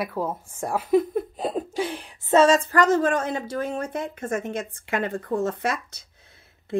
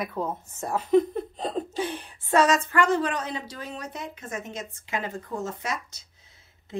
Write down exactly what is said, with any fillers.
cool. So, so that's probably what I'll end up doing with it, because I think it's kind of a cool effect. The